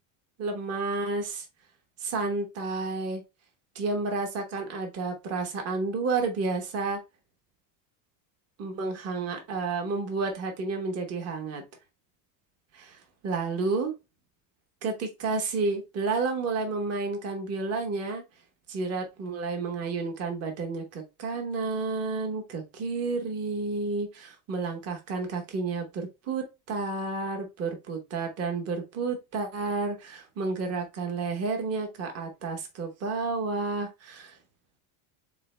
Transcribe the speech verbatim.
lemas, santai. Dia merasakan ada perasaan luar biasa menghangat, uh, membuat hatinya menjadi hangat. Lalu, ketika si belalang mulai memainkan biolanya, Jirat mulai mengayunkan badannya ke kanan, ke kiri, melangkahkan kakinya berputar, berputar dan berputar, menggerakkan lehernya ke atas ke bawah.